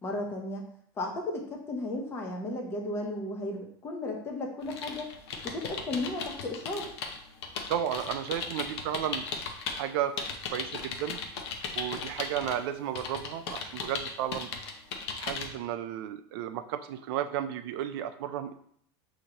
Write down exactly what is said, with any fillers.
مرة تانية. فأعتقد الكابتن هينفع يعمل لك جدول وهيكون مرتب لك كل حاجة وتبقى تسميها تحت إشراف. طبعا انا شايف ان دي فعلا حاجه كويسه جدا، ودي حاجه انا لازم اجربها عشان بجد فعلا حاسس ان ال- لما الكابتن يكون واقف جنبي وبيقول لي اتمرن